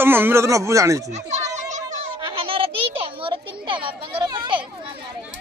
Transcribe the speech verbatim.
Mummy तो नब्बू जानी।